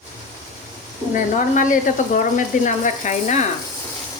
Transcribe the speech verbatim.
normally এটা তো গরমের দিন আমরা খাই না,